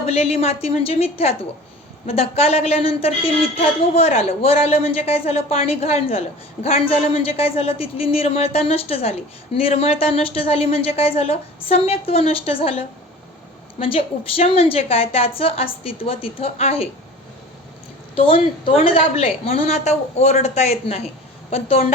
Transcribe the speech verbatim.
दबलेली माती म्हणजे मिथ्यात्व. मग धक्का लागल्यानंतर ते मिथ्यात्व वर आलं. वर आलं म्हणजे काय झालं? पाणी घाण झालं. घाण झालं म्हणजे काय झालं? तिथली निर्मळता नष्ट झाली. निर्मळता नष्ट झाली म्हणजे काय झालं? सम्यक्त्व नष्ट झालं. म्हणजे उपशम म्हणजे काय? त्याचं अस्तित्व तिथं आहे. तोंड तोंड दाबलंय म्हणून आता ओरडता येत नाही, पण तोंड